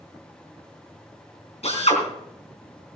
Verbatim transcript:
(no speech)